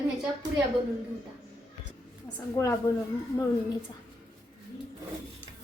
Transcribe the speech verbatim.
ह्याच्या पुऱ्या बनवून घेऊया. असा गोळा बनवून मळून घ्यायचा.